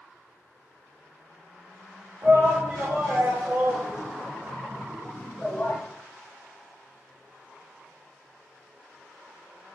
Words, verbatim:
(no speech)